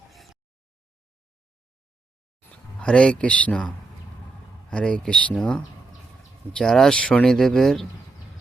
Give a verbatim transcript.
হরে কৃষ্ণ হরে কৃষ্ণ। যারা শনিদেবের